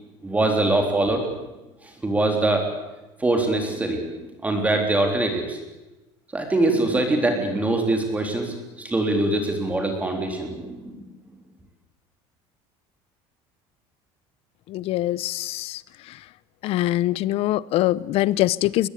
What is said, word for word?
Was the law followed? Was the force necessary? On were the alternatives? So I think a society that ignores these questions slowly loses its moral foundation. Yes. And you know, uh, when justice is